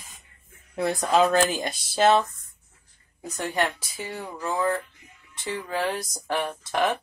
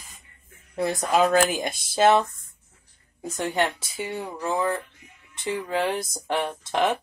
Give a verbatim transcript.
There was already a shelf, and so we have two row, two rows of tubs.